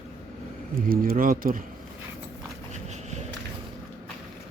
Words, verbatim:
генератор.